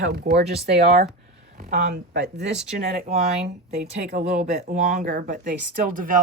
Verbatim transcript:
how gorgeous they are. Um, but this genetic line, they take a little bit longer, but they still develop